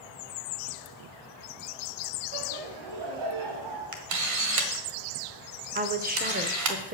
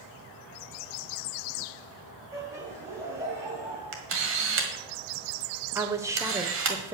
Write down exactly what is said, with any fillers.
I was shattered with